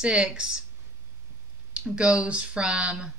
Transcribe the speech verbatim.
six goes from